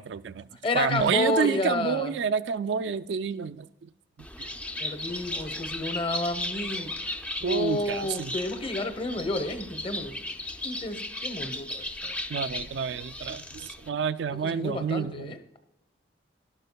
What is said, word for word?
Creo que no. Era Camboya, yo te dije Camboya. Camboya, era Camboya, yo te digo. Perdimos, que si no nada mil. Oh, tenemos que llegar al premio mayor, eh. Intentémoslo. Intentémoslo otra vez. Vale, otra vez, otra vez. Ah, quedamos en dos mil. Bastante, eh.